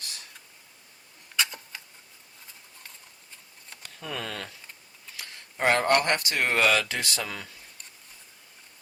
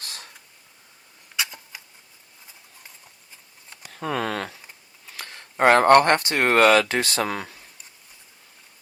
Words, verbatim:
Hmm. Alright, I'll have to uh, do some